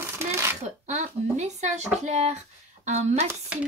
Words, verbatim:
transmettre un message clair, un maximum